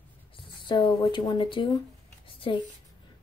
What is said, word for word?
So what you want to do is take